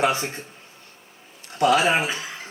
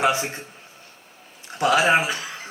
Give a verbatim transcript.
Traffic. അപ്പോൾ ആരാണ്